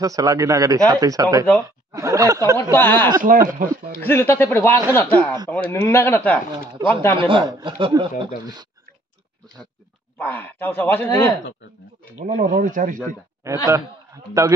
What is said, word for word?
selagi naga di sate sate. Ore tomor ta. Sila ta te pare war kana ta. Tomor ningna kana ta. Wak dam ne ba. Ba, chau sa wasin ni. Bola no rori chari. Eta.